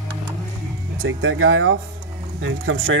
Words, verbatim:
Take that guy off and come straight